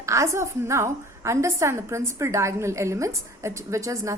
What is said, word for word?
As of now, understand the principal diagonal elements, which is nothing